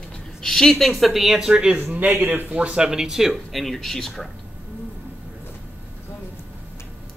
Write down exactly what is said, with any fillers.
She thinks that the answer is negative four seventy-two, and you're, she's correct.